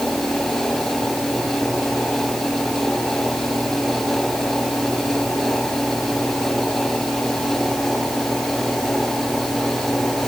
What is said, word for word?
(no speech)